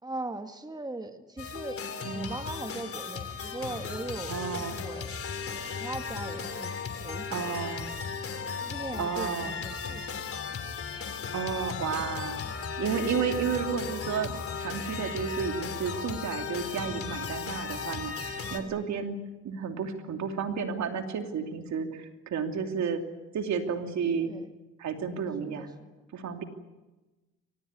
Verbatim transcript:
啊，是，其实我妈妈还在国内，不过我有我哦。其他家人是留学的，哦。这边有一个我们哦。的父亲。哦，哇，因为因为因为如果是说长期的，就是一直住下来，就是家已买在那的话呢，那周边很不很不方便的话，那确实平时可能就是这些东西对，还真不容易啊，是的是的。不方便。